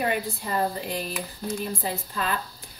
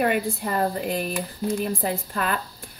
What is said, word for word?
Here I just have a medium-sized pot.